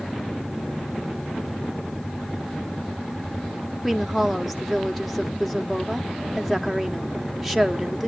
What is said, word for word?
Between the hollows the villages of Bezubova and Zakharino showed in the